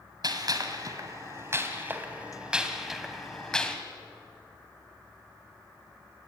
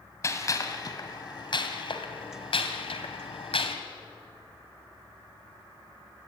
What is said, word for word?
(no speech)